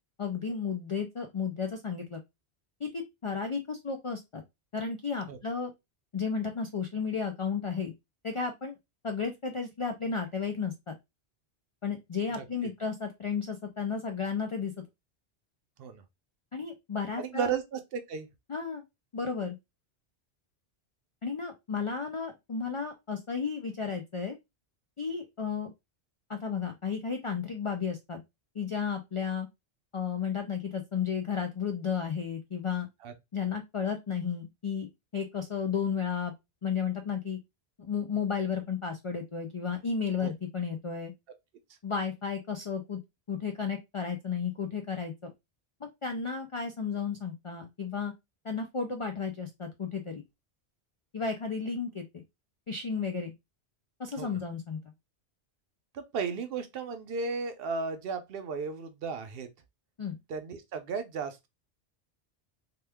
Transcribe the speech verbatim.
अगदी मुद्देचं मुद्द्याचं सांगितलंत, की ती ठराविकच लोकं असतात. कारण की हो. आपलं जे म्हणतात ना सोशल मीडिया अकाउंट आहे, ते काय आपण सगळेच काय त्याच्यातले आपले नातेवाईक नसतात. पण जे आपले नक्कीच. मित्र असतात, फ्रेंड्स असतात त्यांना सगळ्यांना ते दिसतं. हो ना. आणि बऱ्याच आणि वेळा गरज नसते काही. हां, बरोबर. आणि ना मला ना तुम्हाला असंही विचारायचंय, की अ, आता बघा काही-काही तांत्रिक बाबी असतात, की ज्या आपल्या अ, म्हणतात ना, की तत्सम जे घरात वृद्ध आहेत किंवा हां. ज्यांना कळत नाही, की हे कसं दोन वेळा म्हणजे म्हणतात ना, की मो मोबाईलवर पण पासवर्ड येतोय किंवा हो. ईमेलवरती पण येतोय. नक्कीच. वाय-फाय कसं कु कुठे कनेक्ट करायचं नाही, कुठे करायचं. मग त्यांना काय समजावून सांगता किंवा त्यांना फोटो पाठवायचे असतात कुठेतरी किंवा एखादी लिंक येते, फिशिंग वगैरे. कसं हो ना. समजावून सांगता? तर पहिली गोष्ट म्हणजे अ, जे आपले वयोवृद्ध आहेत, हं. त्यांनी सगळ्यात जास्त